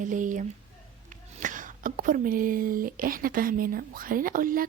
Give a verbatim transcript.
لي أكبر من اللي إحنا فاهمينها. وخلينا أقول لك